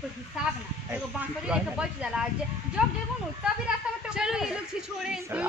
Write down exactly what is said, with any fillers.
कोई हिसाब ना एगो बांसुरी लेके बैठ जाला जब जेबो न तभी रास्ता में चलो ये लोग छी छोड़े इनको